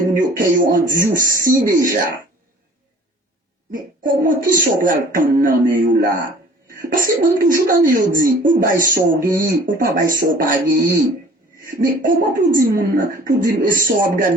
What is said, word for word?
que yo endurci déjà. Mais comment qui sont pral prendre nan men yo là? Parce que moi toujours dans yo dit ou bay so gagné ou pas bay so pas gagné. Mais comment pour dire moun pour dire so